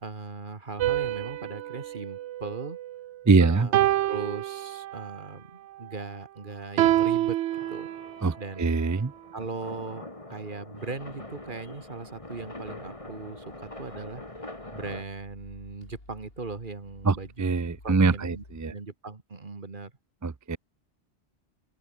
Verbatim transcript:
Eee, hal-hal yang memang pada akhirnya simpel, Iya. eee, terus, eee, nggak nggak yang ribet gitu. Dan Oke. kalau kayak brand gitu kayaknya salah satu yang paling aku suka tuh adalah brand Jepang itu loh yang baju Oke, Merah clothing-an itu ya? brand Jepang, mhm, bener. Oke.